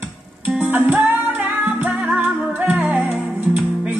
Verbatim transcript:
I know now that I'm ready.